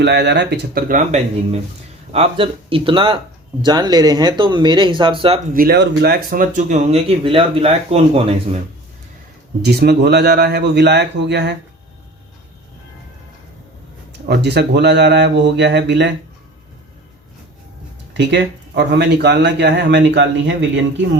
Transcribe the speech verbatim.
मिलाया जा रहा है पचहत्तर ग्राम बेंजीन में। आप जब इतना जान ले रहे हैं तो मेरे हिसाब से आप विलय और विलायक समझ चुके होंगे कि विलय और विलायक कौन कौन है। इसमें जिसमें घोला जा रहा है वो विलायक हो गया है और जिसे घोला जा रहा है वो हो गया है विलय, ठीक है। और हमें निकालना क्या है, हमें निकालनी है विलयन की